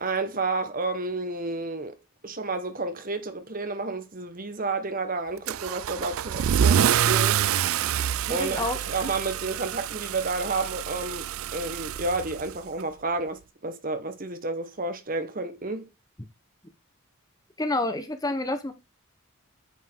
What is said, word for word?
einfach ähm, schon mal so konkretere Pläne machen, uns diese Visa-Dinger da angucken, was da überhaupt für Optionen bestehen. Und auch, auch mal mit den Kontakten, die wir dann haben, ähm, ähm, ja, die einfach auch mal fragen, was, was, da, was die sich da so vorstellen könnten. Genau, ich würde sagen, wir lassen